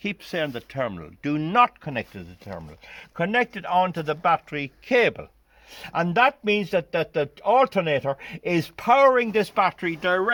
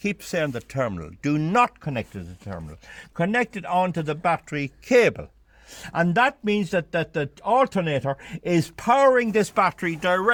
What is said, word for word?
keep saying the terminal. Do not connect it to the terminal. Connect it onto the battery cable. And that means that, that the alternator is powering this battery directly.